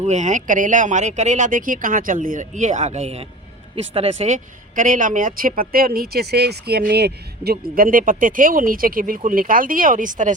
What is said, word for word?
हुए हैं। करेला हमारे करेला देखिए कहाँ चल रहे, ये आ गए हैं। इस तरह से करेला में अच्छे पत्ते और नीचे से इसकी हमने जो गंदे पत्ते थे वो नीचे के बिल्कुल निकाल दिए और इस तरह